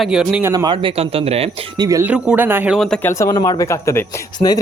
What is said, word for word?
ಅರ್ನಿಂಗನ್ನು ಮಾಡಬೇಕಂತಂದರೆ ನೀವೆಲ್ಲರೂ ಕೂಡ ನಾ ಹೇಳುವಂಥ ಕೆಲಸವನ್ನು ಮಾಡಬೇಕಾಗ್ತದೆ ಸ್ನೇಹಿತರೆ.